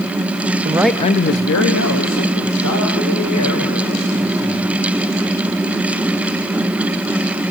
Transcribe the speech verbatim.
right under his very nose. It's not up in the air.